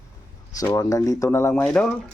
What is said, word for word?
So hanggang dito na lang mga idol.